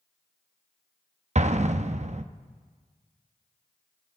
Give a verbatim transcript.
(no speech)